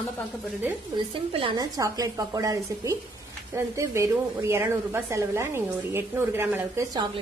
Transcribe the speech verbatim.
நம்ம பார்க்க போறது ஒரு சிம்பிளான சாக்லேட் பக்கோடா ரெசிபி. இது வந்து வெறும் ஒரு இருநூறு ரூபாய் செலவுல நீங்க ஒரு எட்நூறு கிராம் அளவுக்கு சாக்லேட்